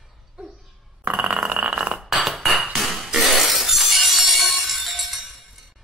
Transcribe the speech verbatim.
(no speech)